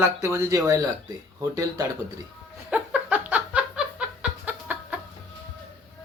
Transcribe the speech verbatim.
लागते म्हणजे जेवायला लागते. हॉटेल ताडपत्री.